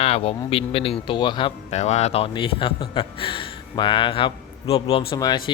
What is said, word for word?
อ่าผมบินไปหนึ่งตัวครับแต่ว่าตอนนี้ครับมาครับรวบรวมสมาชิก